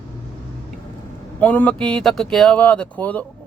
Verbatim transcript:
ਉਹਨੂੰ ਮੈਂ ਕੀ ਤੱਕ ਕਿਹਾ ਵਾ, ਦੇਖੋ